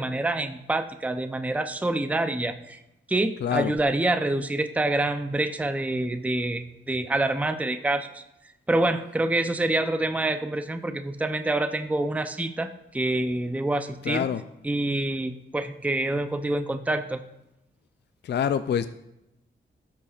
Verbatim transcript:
manera empática, de manera solidaria, que claro. ayudaría a reducir esta gran brecha de, de, de alarmante de casos. Pero bueno, creo que eso sería otro tema de conversación porque justamente ahora tengo una cita que debo asistir claro. y pues quedo contigo en contacto. Claro, pues